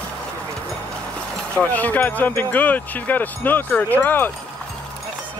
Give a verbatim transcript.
Oh, she's got something good. She's got a snook or a trout.